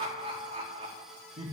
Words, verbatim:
(no speech)